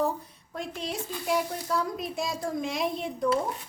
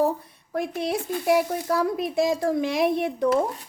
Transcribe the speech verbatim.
कोई तेज़ पीता है कोई कम पीता है, तो मैं ये दो